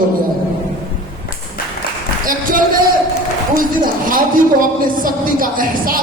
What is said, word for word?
actual में उस दिन हाथी को अपने शक्ति का एहसास